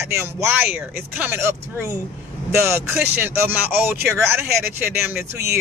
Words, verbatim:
goddamn wire is coming up through the cushion of my old chair. Girl, I done had that chair damn near two years.